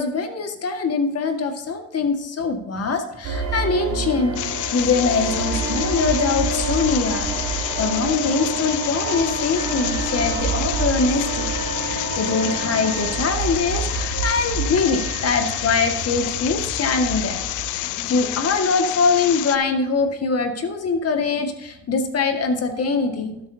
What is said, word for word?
When you stand in front of something so vast and ancient, you realize how small your doubts truly are. The mountains don't promise safety, share the offer honesty. They don't hide the challenges, and maybe that's why faith feels shining there. You are not following blind hope, you are choosing courage despite uncertainty.